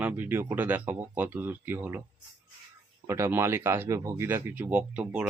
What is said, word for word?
Video করে দেখাবো কতদূর কি হলো। ওটা মালিক আসবে, ভগীরা কিছু বক্তব্য